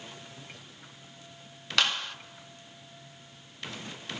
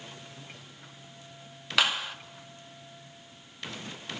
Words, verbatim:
(no speech)